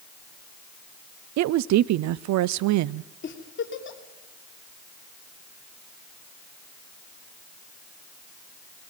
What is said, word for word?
It was deep enough for a swim.